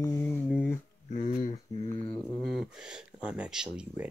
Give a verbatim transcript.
I'm actually ready.